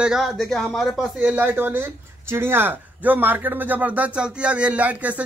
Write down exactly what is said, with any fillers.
देखिए हमारे पास ये लाइट वाली चिड़िया है जो मार्केट में जबरदस्त चलती है। अब ये लाइट कैसे